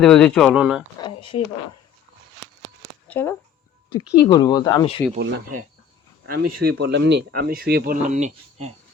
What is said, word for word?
বলছি চলো না, শুয়ে পড়ো। চলো। তুই কি করবি বলতো? আমি শুয়ে পড়লাম। হ্যাঁ আমি শুয়ে পড়লাম নি, আমি শুয়ে পড়লাম নি। হ্যাঁ